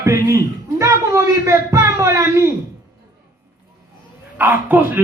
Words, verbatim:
béni. À cause de